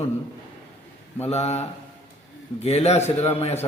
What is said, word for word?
मला गेल्या सिद्धरामय्या